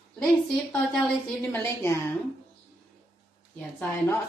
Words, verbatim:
เลขสิบต่อจากเลขสิบนี่มันเลขหยังอย่าใจเนาะ